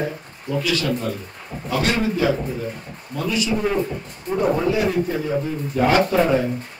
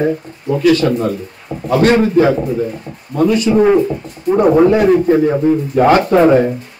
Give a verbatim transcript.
ವೊಕೇಶನ್ನಲ್ಲಿ ಅಭಿವೃದ್ಧಿ ಆಗ್ತದೆ, ಮನುಷ್ಯರು ಕೂಡ ಒಳ್ಳೆ ರೀತಿಯಲ್ಲಿ ಅಭಿವೃದ್ಧಿ ಆಗ್ತಾರೆ.